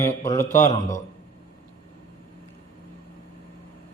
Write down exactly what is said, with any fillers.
പുലർത്താറുണ്ടോ?